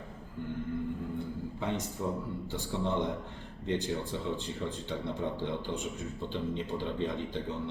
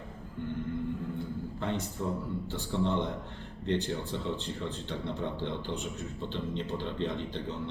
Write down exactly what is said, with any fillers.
Państwo doskonale wiecie, o co chodzi. Chodzi tak naprawdę o to, żebyśmy potem nie podrabiali tego